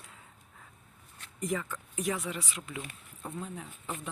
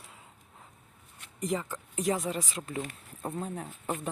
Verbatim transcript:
як я зараз роблю. В мене в